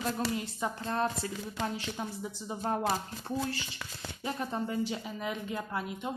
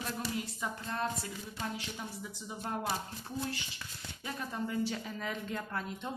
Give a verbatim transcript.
nowego miejsca pracy, gdyby Pani się tam zdecydowała pójść, jaka tam będzie energia Pani. To